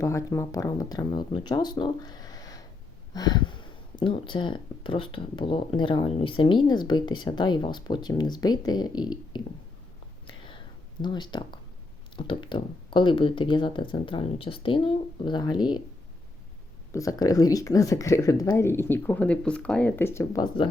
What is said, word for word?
багатьма параметрами одночасно. Ну, це просто було нереально. І самій не збитися, да, і вас потім не збити. І, і... Ну, ось так. Тобто, коли будете в'язати центральну частину, взагалі закрили вікна, закрили двері і нікого не пускаєте, щоб вас